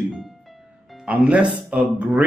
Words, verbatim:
Unless a great